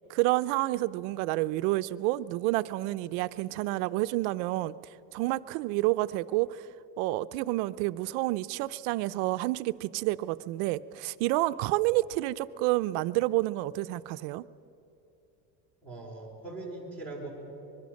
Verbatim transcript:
그런 상황에서 누군가 나를 위로해주고 누구나 겪는 일이야 괜찮아라고 해준다면 정말 큰 위로가 되고 어, 어떻게 보면 되게 무서운 이 취업 시장에서 한 줄기 빛이 될 것 같은데 이러한 커뮤니티를 조금 만들어 보는 건 어떻게 생각하세요? 어, 커뮤니티라고